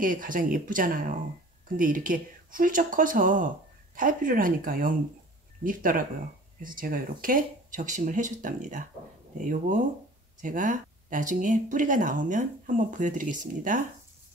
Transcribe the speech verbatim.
게 가장 예쁘잖아요. 근데 이렇게 훌쩍 커서 탈피를 하니까 영 밉더라고요. 그래서 제가 이렇게 적심을 해줬답니다. 네, 요거 제가 나중에 뿌리가 나오면 한번 보여드리겠습니다.